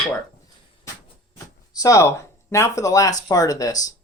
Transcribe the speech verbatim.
for it. So now for the last part of this.